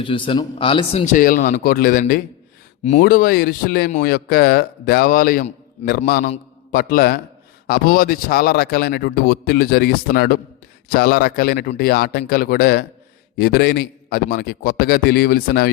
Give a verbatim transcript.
చూశాను. ఆలస్యం చేయాలని అనుకోవట్లేదండి. మూడవ యెరూషలేము యొక్క దేవాలయం నిర్మాణం పట్ల అపవాది చాలా రకాలైనటువంటి ఒత్తిళ్లు జరిగిస్తున్నాడు. చాలా రకాలైనటువంటి ఆటంకాలు కూడా ఎదురైనవి. అది మనకి కొత్తగా తెలియవలసిన